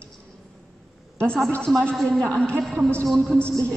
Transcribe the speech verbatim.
Das habe ich zum Beispiel in der Enquete-Kommission Künstliche